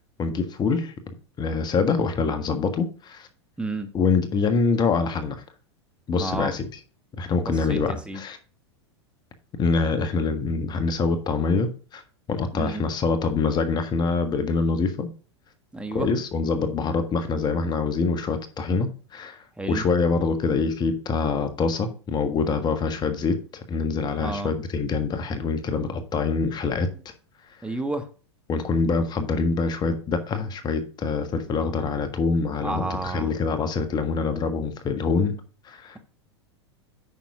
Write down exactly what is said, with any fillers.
ونجيب فول آه، سادة واحنا اللي هنظبطه. امم. ونج... يعني نروق على حالنا احنا. بص بقى يا اه. سيدي، احنا ممكن نعمل ايه بصيت يا بقى؟ سيدي. إن احنا اللي هنسوي الطعمية، ونقطع احنا امم. السلطة بمزاجنا احنا بإيدينا النظيفة. ايوه. كويس، ونظبط بهاراتنا احنا زي ما احنا عاوزين، وشوية الطحينة. حلو. وشوية برضه كده ايه، في بتاع طاسة موجودة بقى فيها شوية زيت، ننزل عليها شوية اه. بتنجان بقى حلوين كده متقطعين حلقات. ايوه. ونكون بقى محضرين بقى شوية دقة، شوية آه، فلفل أخضر على توم على نقطة خل اه. كده على عصرة ليمونة، نضربهم في الهون.